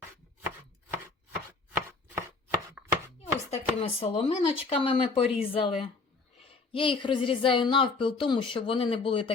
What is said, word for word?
І ось такими соломиночками ми порізали. Я їх розрізаю навпіл, тому щоб вони не були такі